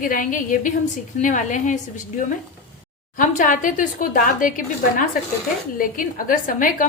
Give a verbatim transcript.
गिराएंगे, ये भी हम सीखने वाले हैं इस वीडियो में। हम चाहते तो इसको दाब देके भी बना सकते थे, लेकिन अगर समय कम